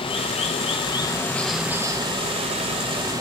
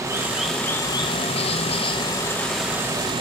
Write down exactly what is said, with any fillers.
(no speech)